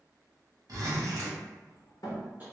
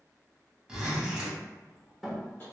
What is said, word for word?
(no speech)